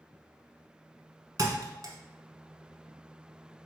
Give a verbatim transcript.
(no speech)